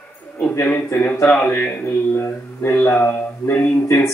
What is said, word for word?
ovviamente neutrale nel, nella, nell'intenzione